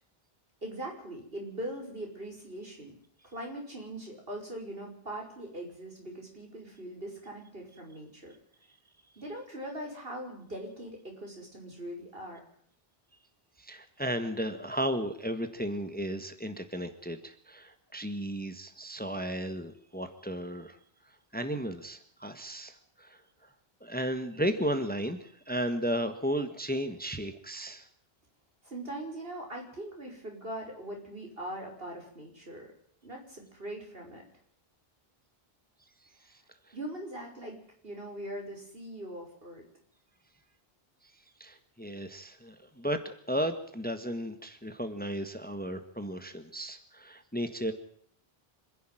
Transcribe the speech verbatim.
Exactly, it builds the appreciation. Climate change also, you know, partly exists because people feel disconnected from nature. They don't realize how delicate ecosystems really are. And uh, how everything is interconnected: trees, soil, water, animals, us. And break one line, and the whole chain shakes. Sometimes, you know, I think we forgot what we are a part of nature, not separate from it. Humans act like, you know, we are the C E O of Earth. Yes, but Earth doesn't recognize our promotions. Nature